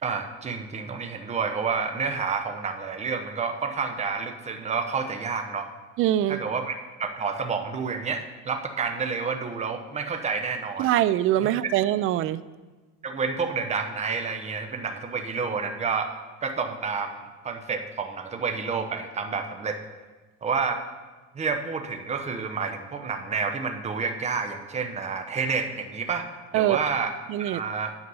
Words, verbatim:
อ่าจริงจริงตรงนี้เห็นด้วยเพราะว่าเนื้อหาของหนังหลายๆเรื่องมันก็ค่อนข้างจะลึกซึ้งแล้วก็เข้าใจยากเนาะอืถ้าเกิดมว่าเป็นแบบถอดสมองดูอย่างเงี้ยรับประกันได้เลยว่าดูแล้วไม่เข้าใจแน่นอนใช่ดูแล้วไม่เข้าใจแน่นอนยกเว้นพวกเดอะดาร์กไนท์อะไรเงี้ยที่เป็นหนังซูเปอร์ฮีโร่นั้นก็ก็ตรงตามคอนเซ็ปต์ของหนังซูเปอร์ฮีโร่ไปตามแบบสำเร็จเพราะว่าที่จะพูดถึงก็คือหมายถึงพวกหนังแนวที่มันดูยากๆอย่างเช่นอ่าเทเน็ตอย่างนี้ป่ะหรือว่าเออเน็ตอ่า